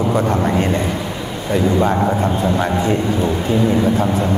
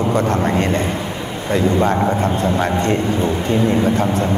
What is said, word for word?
ก็ทำอย่างนี้แหละแต่อยู่บ้านก็ทำสมาธิอยู่ที่นี่ก็ทำสมาธิ